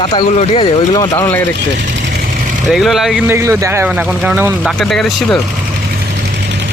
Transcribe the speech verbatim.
পাতাগুলো, ঠিক আছে, ওইগুলো আমার দারুণ লাগে দেখতে। এগুলো লাগে কিন্তু এগুলো দেখা যাবে না এখন, কারণ এখন ডাক্তার দেখাতে এসেছি তো।